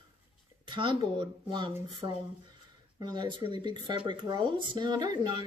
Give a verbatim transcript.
cardboard one from one of those really big fabric rolls. Now I don't know